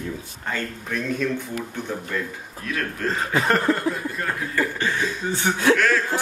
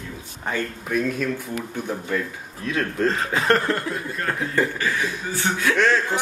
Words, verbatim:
I bring him food to the bed. Eat it, bitch.